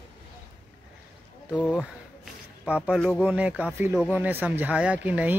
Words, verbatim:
तो पापा लोगों ने काफ़ी लोगों ने समझाया कि नहीं